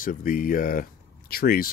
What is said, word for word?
of the uh, trees.